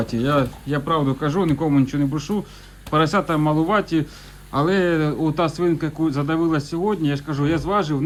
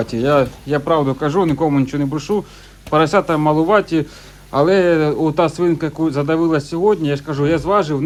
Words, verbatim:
Я, я правду кажу, нікому нічого не брешу. Поросята малуваті, але та свинка, яку задавила сьогодні, я ж кажу, я зважив.